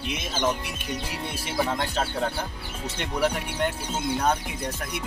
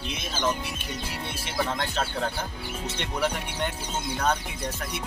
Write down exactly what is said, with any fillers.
ये अलाउद्दीन खिलजी ने इसे बनाना स्टार्ट करा था। उसने बोला था कि मैं कुतुब मीनार के जैसा ही